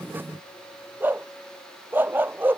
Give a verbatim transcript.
(no speech)